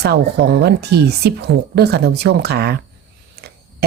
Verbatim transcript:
เช้าของวันที่สิบหกเด้อค่ะท่านผู้ชมค่ะ